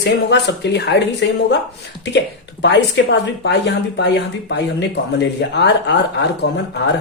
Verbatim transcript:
Same होगा, सबके लिए हाइट ही सेम होगा, ठीक है। तो पाई इसके पास भी, पाई यहां भी, पाई यहां भी, पाई हमने कॉमन ले लिया, are are are common, are